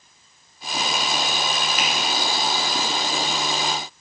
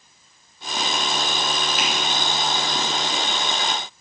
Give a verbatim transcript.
(no speech)